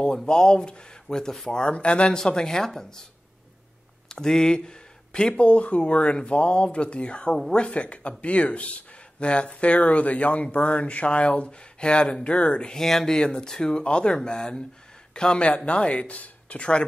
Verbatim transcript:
involved with the farm, and then something happens. The people who were involved with the horrific abuse that Theru, the young burned child, had endured, Handy and the two other men, come at night to try to